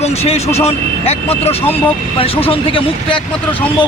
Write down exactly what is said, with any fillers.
এবং সেই শোষণ একমাত্র সম্ভব মানে শোষণ থেকে মুক্ত একমাত্র সম্ভব